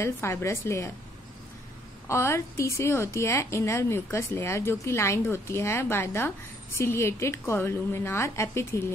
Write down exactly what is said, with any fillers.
Fibrous layer. और तीसरी होती है इनर म्यूकस लेयर जो कि लाइंड होती है बाय द सिलिएटेड कोलुमिनार एपिथेलियम।